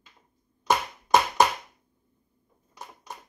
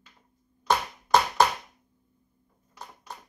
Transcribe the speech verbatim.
(no speech)